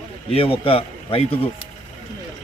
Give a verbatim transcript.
ఏ ఒక్క రైతుకు